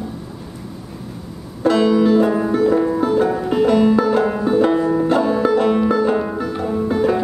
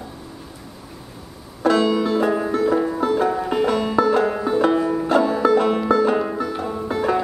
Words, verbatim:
(no speech)